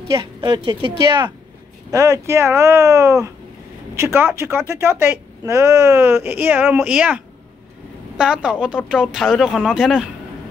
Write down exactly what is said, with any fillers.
chia ờ chia chia chia ờ chia ơ chưa có chưa có cho cho tị nữa ý một ý à ta tổ ô tô trâu thở rồi còn nó thế nữa